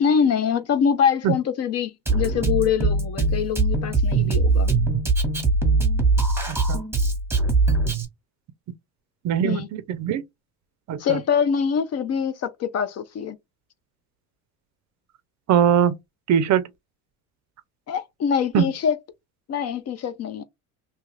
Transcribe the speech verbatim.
नहीं नहीं, मतलब मोबाइल फोन तो फिर भी जैसे बूढ़े लोग हो गए, कई लोगों के पास नहीं भी होगा। अच्छा, नहीं हम्म। होती फिर भी। सिर अच्छा। पैर नहीं है फिर भी सबके पास होती है। T shirt. ए, नहीं टी शर्ट। नहीं टी शर्ट नहीं है।